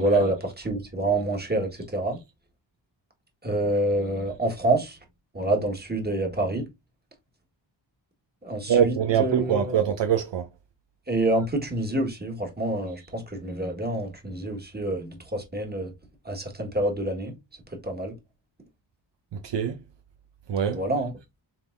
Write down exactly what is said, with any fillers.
Voilà la partie où c'est vraiment moins cher, et cetera. Euh, en France, voilà, dans le sud et à Paris. Ouais, tourner Ensuite, un peu, quoi, un peu à euh, droite à gauche, quoi. et un peu Tunisie aussi. Franchement, euh, je pense que je me verrais bien en Tunisie aussi euh, deux, trois semaines euh, à certaines périodes de l'année. Ça peut être pas mal. Ok, ouais. Voilà, hein.